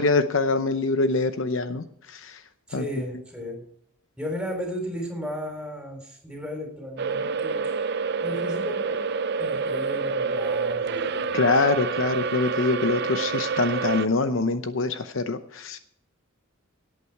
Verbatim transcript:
descargarme el libro y leerlo ya, ¿no? Al fin. Sí, sí. Yo generalmente utilizo más libros electrónicos porque el físico me lo puedo recordar y... Claro, claro, creo que te digo que lo otro es instantáneo, ¿no? Al momento puedes hacerlo.